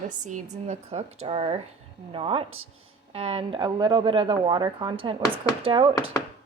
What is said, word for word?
The seeds in the cooked are not, and a little bit of the water content was cooked out.